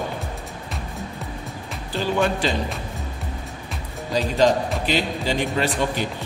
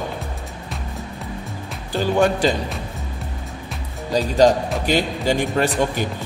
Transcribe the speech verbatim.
till one ten, like that. Okay, then you press OK.